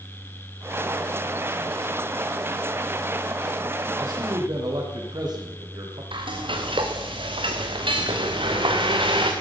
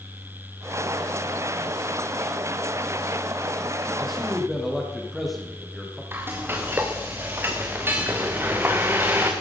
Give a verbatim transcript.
I see you've been elected president of your company.